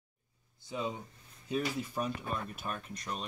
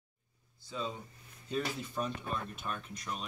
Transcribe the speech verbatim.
So here's the front of our guitar controller.